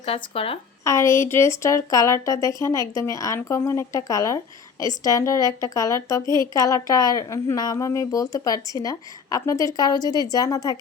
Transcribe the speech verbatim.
কাজ করা। আর এই ড্রেসটার কালারটা দেখেন একদমই আনকমন একটা কালার, স্ট্যান্ডার্ড একটা কালার। তবে এই কালারটার নাম আমি বলতে পারছি না, আপনাদের কারো যদি জানা থাকে